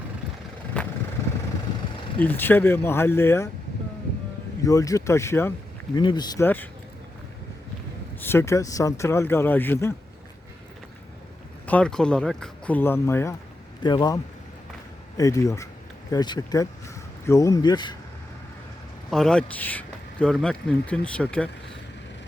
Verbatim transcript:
ilçe ve mahalleye yolcu taşıyan minibüsler Söke Santral Garajı'nı park olarak kullanmaya devam ediyor. Gerçekten yoğun bir araç görmek mümkün Söke